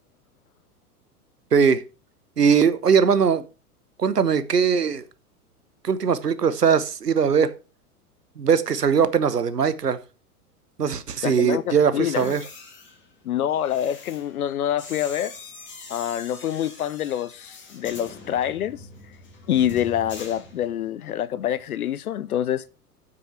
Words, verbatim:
Sí. Y oye, hermano, cuéntame, ¿qué, qué últimas películas has ido a ver? Ves que salió apenas la de Minecraft. No sé La de si ya Minecraft, la sí, fuiste a la... ver. No, la verdad es que no, no la fui a ver. Ah, no fui muy fan de los, de los trailers y de la, de la, del- de la campaña que se le hizo. Entonces,